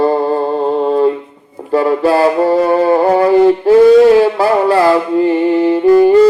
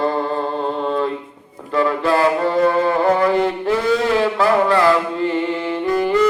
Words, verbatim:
দরজা হইতে মাওলা